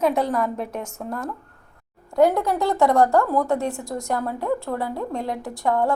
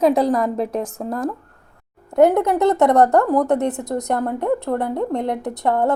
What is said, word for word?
గంటలు నానబెట్టేస్తున్నాను. రెండు గంటల తర్వాత మూత తీసి చూసామంటే చూడండి మిల్లెట్ చాలా